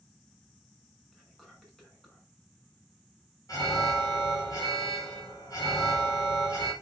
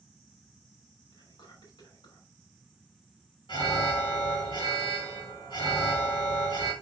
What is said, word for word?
Danny Crockett, Danny Crockett.